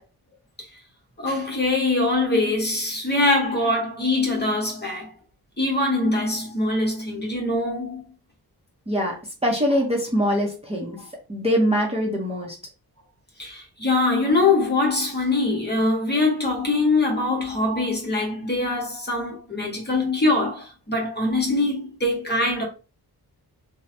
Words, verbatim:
Okay, always. We have got each other's back, even in the smallest thing. Did you know? Yeah, especially the smallest things. They matter the most. Yeah, you know what's funny? Uh, we are talking about hobbies like they are some magical cure, but honestly, they kind of.